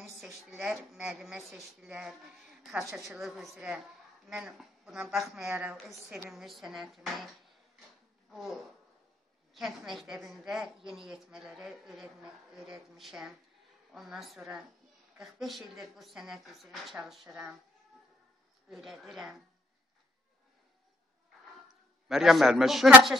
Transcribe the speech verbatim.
seçdilər, müəllimə seçdilər, xaçaçılıq üzrə. Mən buna baxmayaraq öz sevimli sənətimi bu kənd məktəbində yeni yetmələrə öyrətmişəm. Ondan sonra qırx beş ildir bu sənət üzrə çalışıram, öyrədirəm. Məryəm müəllimə,